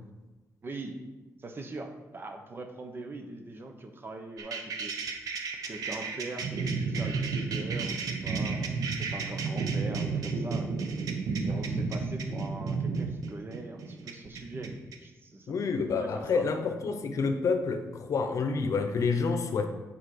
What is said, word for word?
Oui, ça c'est sûr. Bah, on pourrait prendre des, oui, des, des gens qui ont travaillé, ouais, qui étaient, qui étaient un père, qui était agriculteur, je sais pas, c'est pas encore grand-père, ou comme ça. Et on se fait passer pour un- quelqu'un qui connaît un petit peu son sujet. C'est ça. Oui, bah, Ouais, après, d'accord. l'important, c'est que le peuple croit en lui, voilà, que les gens soient